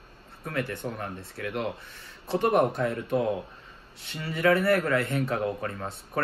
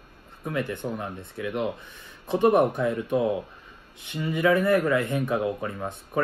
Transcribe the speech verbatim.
含めてそうなんですけれど、言葉を変えると信じられないぐらい変化が起こります。これ